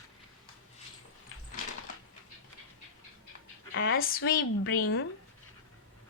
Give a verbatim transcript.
As we bring